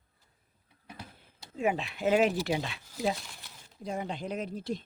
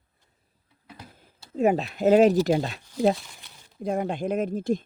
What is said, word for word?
ഇത് കണ്ട ഇല കരിഞ്ഞിട്ട് കണ്ട ഇതാ ഇതാ കണ്ട ഇല കരിഞ്ഞിട്ട്